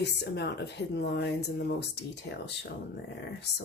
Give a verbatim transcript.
least amount of hidden lines and the most detail shown there. So